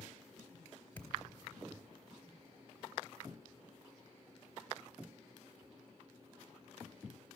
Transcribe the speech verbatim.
(no speech)